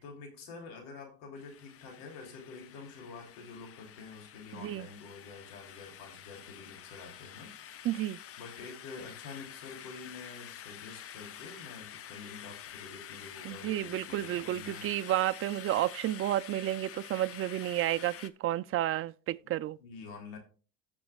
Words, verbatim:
तो मिक्सर अगर आपका बजट ठीक-ठाक है, वैसे तो एकदम शुरुआत पे जो लोग करते हैं उसके लिए जी, ऑनलाइन दो हज़ार, चार हज़ार, पाँच हज़ार के भी मिक्सर आते हैं। जी। बट एक अच्छा मिक्सर को ही मैं सजेस्ट करके मैं उसका लिंक आपको दे देती हूँ, जी, बिल्कुल, बिल्कुल, क्योंकि वहाँ पे मुझे ऑप्शन बहुत मिलेंगे तो समझ में भी नहीं आएगा कि कौन-सा पिक करूँ। जी, ऑनलाइन